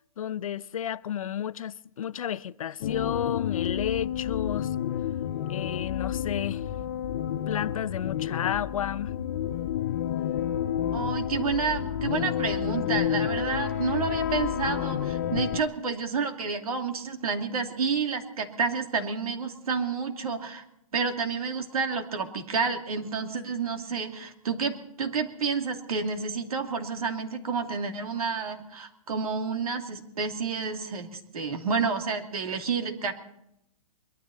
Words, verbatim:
donde sea como muchas, mucha vegetación, helechos, eh, no sé, plantas de mucha agua. Ay, qué buena, qué buena pregunta. La verdad, no lo había pensado. De hecho, pues yo solo quería como muchas plantitas y las cactáceas también me gustan mucho, pero también me gusta lo tropical. Entonces, no sé, ¿tú qué, tú qué piensas que necesito forzosamente como tener una, como unas especies, este, bueno, o sea, de elegir